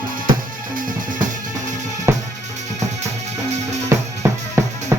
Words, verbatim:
(no speech)